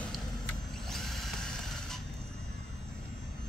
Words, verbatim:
(no speech)